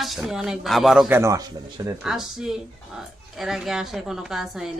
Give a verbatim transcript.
আবারও কেন আসলেন? আসছি, এর আগে আসে কোনো কাজ হয়নি।